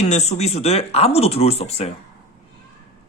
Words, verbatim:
있는 수비수들 아무도 들어올 수 없어요.